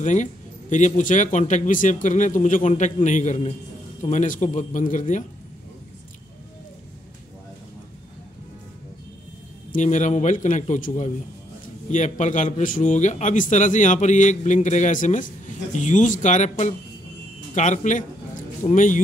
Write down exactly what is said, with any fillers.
देंगे। फिर ये पूछेगा कॉन्टैक्ट भी सेव करने, तो मुझे कॉन्टैक्ट नहीं करने, तो मैंने इसको बंद कर दिया। ये मेरा मोबाइल कनेक्ट हो चुका अभी, ये एप्पल कारप्ले शुरू हो गया। अब इस तरह से यहाँ पर ये एक ब्लिंक करेगा SMS, use car Apple CarPlay, तो मैं